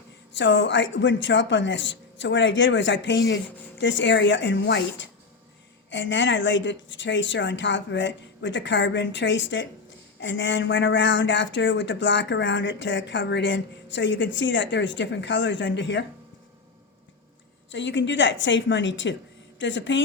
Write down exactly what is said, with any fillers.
so I wouldn't show up on this. So what I did was I painted this area in white, and then I laid the tracer on top of it with the carbon, traced it, and then went around after with the black around it to cover it in. So you can see that there's different colors under here. So you can do that, save money too. There's a paint